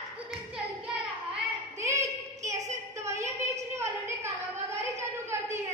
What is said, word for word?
उधर चल क्या रहा है? देख कैसे दवाइयाँ बेचने वालों ने कालाबाजारी चालू कर दी है।